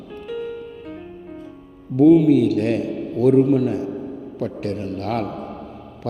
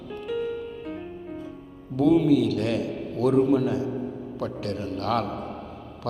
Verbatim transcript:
பூமியில் ஒருமனப்பட்டிருந்தால்